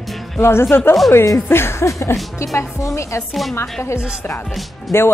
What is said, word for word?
Loja Santa Luz. Que perfume é sua marca registrada? Deu